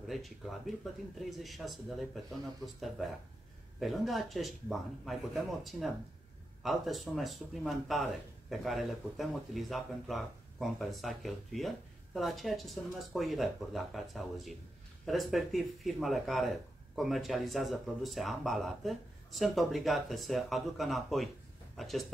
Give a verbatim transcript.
reciclabil, plătim treizeci și șase de lei pe tonă plus T V A. Pe lângă acești bani, mai putem obține alte sume suplimentare pe care le putem utiliza pentru a compensa cheltuieli de la ceea ce se numesc O I R E-uri, dacă ați auzit. Respectiv, firmele care comercializează produse ambalate sunt obligate să aducă înapoi aceste